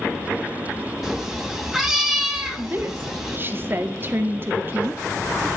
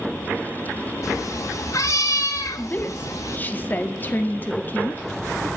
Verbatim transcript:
"This," she said, turning to the king.